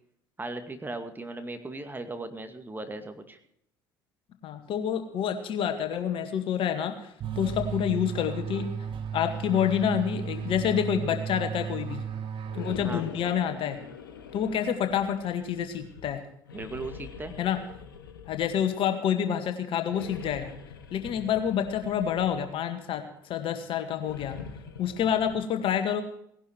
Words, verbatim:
हालत भी खराब होती है, मतलब मेरे को भी हल्का बहुत महसूस हुआ था ऐसा कुछ। हाँ, तो वो वो अच्छी बात है, अगर वो महसूस हो रहा है ना तो उसका पूरा यूज़ करो, क्योंकि आपकी बॉडी ना अभी एक, जैसे देखो एक बच्चा रहता है कोई भी, तो वो जब हाँ दुनिया में आता है तो वो कैसे फटाफट सारी चीज़ें सीखता है बिल्कुल वो सीखता है। है ना। जैसे उसको आप कोई भी भाषा सिखा दो वो सीख जाएगा। लेकिन एक बार वो बच्चा थोड़ा बड़ा हो गया, पाँच सात सा दस साल का हो गया, उसके बाद आप उसको ट्राई करो